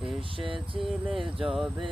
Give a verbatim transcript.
এসেছিলে যবে